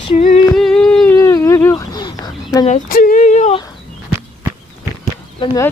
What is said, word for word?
Sur la nature, la nature.